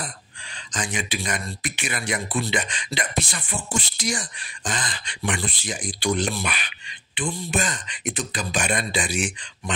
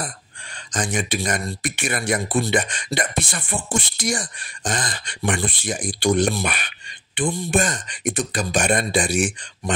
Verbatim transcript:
Hanya dengan pikiran yang gundah, tidak bisa fokus dia. Ah, manusia itu lemah. Domba itu gambaran dari manusia.